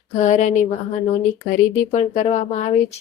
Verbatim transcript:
ઘર અને વાહનોની ખરીદી પણ કરવામાં આવે છે.